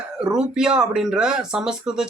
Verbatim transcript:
ரூபியா அப்படின்ற சமஸ்கிருத